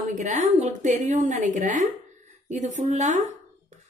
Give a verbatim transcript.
காமிக்கிறேன். உங்களுக்கு தெரியும்னு நினைக்கிறேன். இது ஃபுல்லா